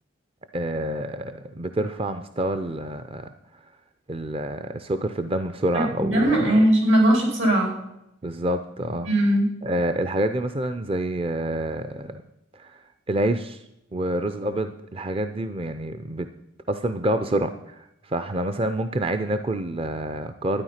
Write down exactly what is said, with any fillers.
آه، بترفع مستوى ال- ال- السكر في الدم بسرعة الدم، أو يعني عشان ما يجوعش بسرعة. بالظبط اه. امم. آه، الحاجات دي مثلا زي آه، العيش والرز الأبيض، الحاجات دي يعني بت... أصلا بتجوع بسرعة. فاحنا مثلا ممكن عادي ناكل آه، كارب